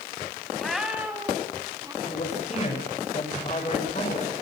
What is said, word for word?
What's here? That's already